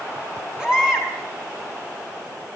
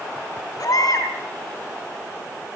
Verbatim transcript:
(no speech)